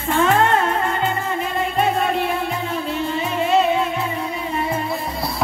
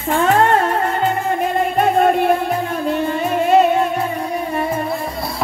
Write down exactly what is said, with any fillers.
Ah